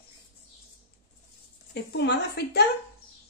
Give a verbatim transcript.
espuma de afeitar